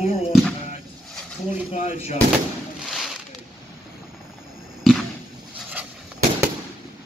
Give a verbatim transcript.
twenty-five shot.